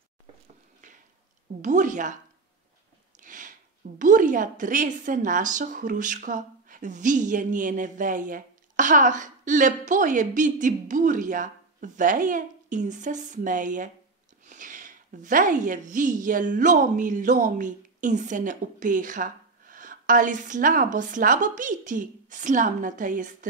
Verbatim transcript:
Burja. Burja trese našo hruško, vije njene veje. Ah, lepo je biti burja, veje in se smeje. Veje vije, lomi, lomi in se ne upeha. Ali slabo, slabo biti, slamnata je